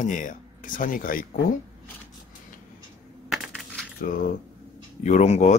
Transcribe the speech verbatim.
선이에요. 이렇게 선이 가 있고, 또 요런 거